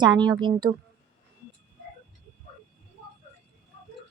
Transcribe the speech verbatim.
জানিও কিন্তু।